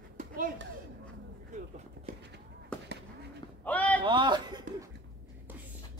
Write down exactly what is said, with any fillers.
아.